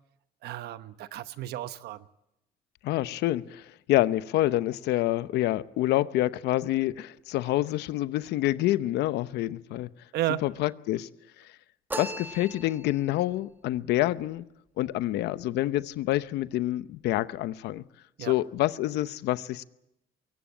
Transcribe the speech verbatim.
Ähm, da kannst du mich ausfragen. Ah, schön. Ja, ne, voll, dann ist der, ja, Urlaub ja quasi zu Hause schon so 'n bisschen gegeben, ne, auf jeden Fall. Super Ja. praktisch. Was gefällt dir denn genau an Bergen und am Meer? So, wenn wir zum Beispiel mit dem Berg anfangen. Ja. So, was ist es, was dich